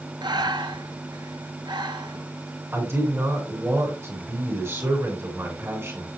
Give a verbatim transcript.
I did not want to be the servant of my passion.